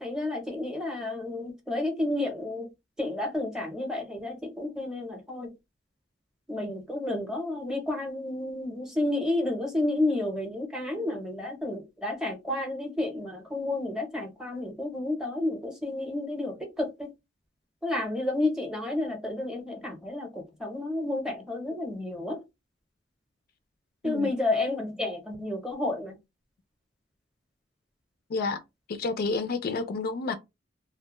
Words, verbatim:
Thành ra là chị nghĩ là với cái kinh nghiệm chị đã từng trải như vậy, thành ra chị cũng khuyên em là thôi mình cũng đừng có bi quan suy nghĩ, đừng có suy nghĩ nhiều về những cái mà mình đã từng đã trải qua, những cái chuyện mà không vui mình đã trải qua, mình cứ hướng tới, mình cứ suy nghĩ những cái điều tích cực đấy, cứ làm như giống như chị nói, nên là tự dưng em sẽ cảm thấy là cuộc sống nó vui vẻ hơn rất là nhiều á. Chứ ừ. bây giờ em còn trẻ, còn nhiều cơ hội mà. Dạ, thiệt ra thì em thấy chị nói cũng đúng mà.